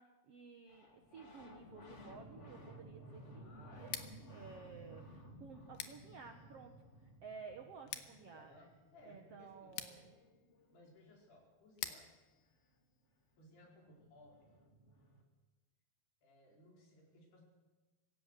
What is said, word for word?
e se junte em todo modo, que eu poderia dizer que é, com, a cozinhar, pronto. É, eu gosto de cozinhar, é, então... Mas veja só, cozinhar, cozinhar como hobby, é, não sei, porque tipo,